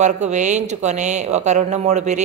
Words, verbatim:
వరకు వేయించుకొని ఒక రెండు మూడు బిర్యానీ